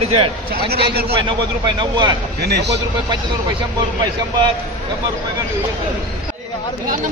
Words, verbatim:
पंच्याऐंशी रुपये नव्वद रुपये नव्वद नव्वद रुपये पंच्याण्णव रुपये शंभर रुपये शंभर शंभर रुपये